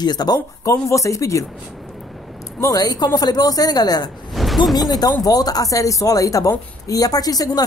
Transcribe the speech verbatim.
dias, tá bom? Como vocês pediram. Bom, aí como eu falei pra vocês, né, galera? Domingo, então, volta a série solo aí, tá bom? E a partir de segunda